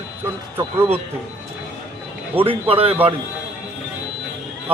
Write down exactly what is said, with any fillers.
চক্রবর্তী বোরিংপাড়ায় বাড়ি।